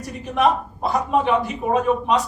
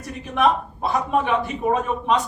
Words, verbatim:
Mahatma Gandhi college of mass